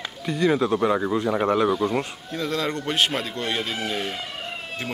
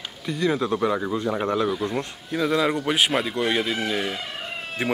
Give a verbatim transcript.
Τι γίνεται εδώ πέρα ακριβώς για να καταλάβει ο κόσμος? Γίνεται ένα έργο πολύ σημαντικό για την